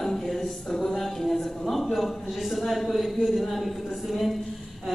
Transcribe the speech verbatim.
Строгонаки не за коноплю, že se daje kolik biodinamika, da se meni